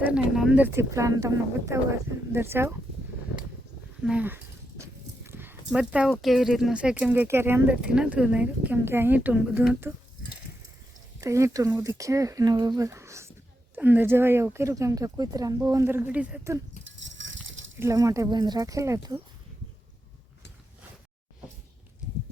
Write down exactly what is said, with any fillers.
ને એનો અંદરથી પ્લાન તમને બતાવવા અંદર જાઓ ને બતાવો કેવી રીતનું છે, કેમ કે ક્યારે અંદરથી નહોતું નહીં, કેમ કે આ ઈંટું બધું હતું તો ઈંટું બધું ખેવીને બધું અંદર જવાય એવું કર્યું, કેમ કે કૂતરાને બહુ અંદર ગળી જતું ને એટલા માટે બંધ રાખેલા હતું.